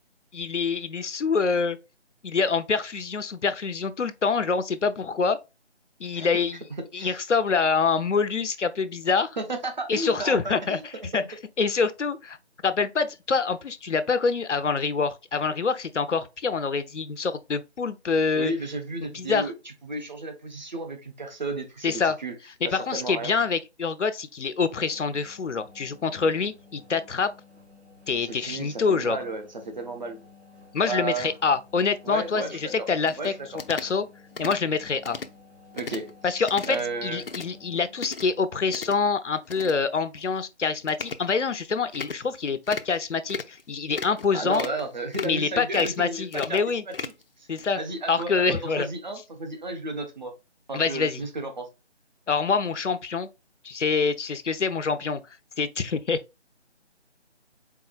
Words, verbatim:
Il est il est sous, heu, il est en perfusion, sous perfusion tout le temps, genre on sait pas pourquoi. Il a il il ressemble à un mollusque un peu bizarre et surtout et surtout, tu te rappelles pas de toi en plus tu l'as pas connu avant le rework. Avant le rework, c'était encore pire, on aurait dit une sorte de poulpe, heu, Oui, mais j'ai vu des bizarre. vidéos, tu pouvais changer la position avec une personne et tout, C'est c'est ça. ridicule. Mais Ça par sert contre, ce qui tellement est à bien rien. avec Urgot, c'est qu'il est oppressant de fou, genre tu joues contre lui, il t'attrape, tu es C'est tu es fini, ça finito, fait genre. mal, ouais, ça fait tellement mal. Moi, je le mettrais Bah, A. Honnêtement, ouais, toi, ouais, je je suis sais que tu as de d'accord. Ouais, je suis l'affect sur le d'accord. perso, et moi je le mettrais A. OK. Parce qu'en fait, Heu il il il a tout ce qui est oppressant, un peu, heu, ambiance charismatique. Ah bah non, justement, il je trouve qu'il est pas charismatique. Il il est Ah non, imposant, bah non, tu as mais il est pas charismatique, genre. Mais oui, c'est ça. Vas-y, à Alors toi, que attends, tu en voilà. choisis un, tu en choisis un et je le note moi. Enfin, Vas-y, je je dis vas-y. ce que j'en pense. Alors moi, mon champion, tu sais tu sais ce que c'est mon champion? C'était